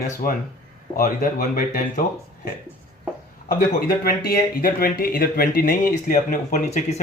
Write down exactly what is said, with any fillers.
Minus one और इधर one by ten तो है। अब देखो इधर ट्वेंटी है, इधर ट्वेंटी, इधर ट्वेंटी नहीं है, इसलिए अपने ऊपर नीचे की